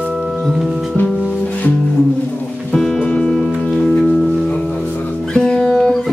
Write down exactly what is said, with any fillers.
(no speech)